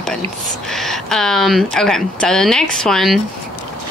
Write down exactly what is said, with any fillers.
happens. Um, okay, so the next one